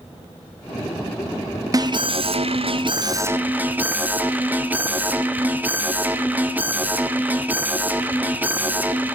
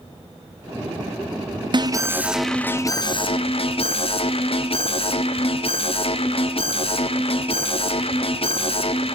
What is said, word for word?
(no speech)